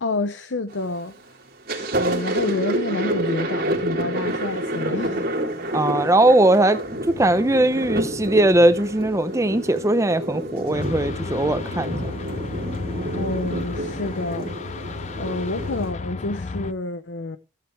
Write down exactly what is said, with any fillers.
哦，是的，嗯，我就觉得这个男主角长得挺高大帅气的。啊，然后我还就感觉越狱系列的，就是那种电影解说现在也很火，我也会就是偶尔看一下。嗯，是的，呃，我可能就是。